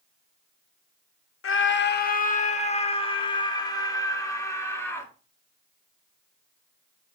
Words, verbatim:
(no speech)